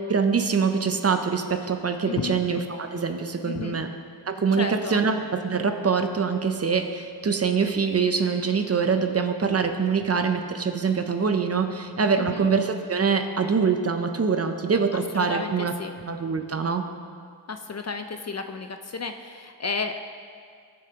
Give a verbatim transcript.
grandissimo che c'è stato rispetto a qualche decennio fa, ad esempio, secondo me. La comunicazione Certo. alla base del rapporto, anche se tu sei mio figlio, io sono il genitore, dobbiamo parlare, comunicare, metterci ad esempio a tavolino e avere una conversazione adulta, matura. Ti devo trattare come Assolutamente una sì. persona adulta, no? Assolutamente sì, la comunicazione è